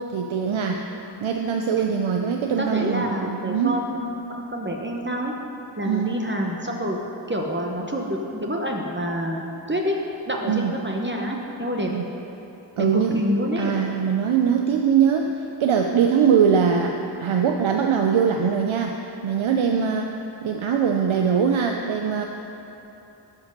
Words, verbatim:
Thì tiện à, ngay trung tâm Seoul thì ngoài mấy cái trung Tớ tâm thấy là cái ừm. con con con bé em tao ấy, là nó đi Ừm. Hàn xong rồi, kiểu, ờ, nó chụp được những cái bức ảnh mà tuyết ấy, đọng ở trên các Ừm. mái nhà ấy, eo ơi đẹp, đẹp Ừ, cực kỳ nhưng luôn ấy. à, mình nói nói tiếp mới nhớ, cái đợt đi tháng mười là Hàn Quốc đã bắt đầu vô lạnh rồi nha, mày nhớ đem, a, đem áo quần đầy đủ ha, đem, a